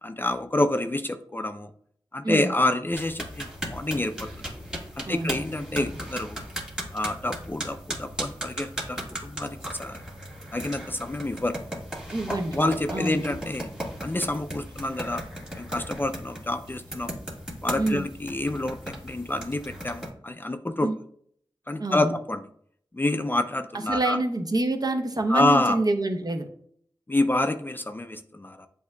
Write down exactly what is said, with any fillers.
అంటే ఆహ్, ఒకరొకరు రివ్యూస్ చెప్పుకోవడము. అంటే హ్మ్. ఆ రిలేషన్‌షిప్‌ని బాండింగ్ ఏర్పడుతుంది. అంటే ఇక్కడ హ్మ్. ఏంటంటే కొందరు ఆహ్, డబ్బు, డబ్బు, డబ్బు అని పరిగెడుతుంటారు. కుటుంబానికి స తగినంత సమయం ఇవ్వరు. ఇవ్వండి. వాళ్ళు అవును. చెప్పేదేంటంటే, "అన్నీ సమకూరుస్తున్నాం గదా! మేము కష్టపడుతున్నాం, జాబ్ చేస్తున్నాం. వాళ్ళ హ్మ్. పిల్లలకి ఏమి లోటు లేకుండా ఇంట్లో అన్నీ పెట్టాము" అని అనుకుంటూ హ్మ్. ఉంటారు. కానీ చాలా అవును. తప్పండి. మీరు మాట్లాడుతున్నారా? అసలైనది జీవితానికి ఆ! సంబంధించింది ఇవ్వట్లేదు. మీ భార్యకి మీరు సమయం ఇస్తున్నారా?